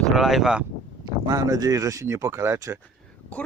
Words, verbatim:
jutro live'a. Mam nadzieję, że się nie pokaleczy.